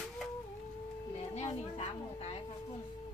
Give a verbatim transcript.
แหน่แนวนี้สามโมงตายครับคุณ